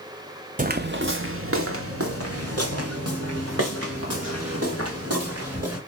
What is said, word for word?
(no speech)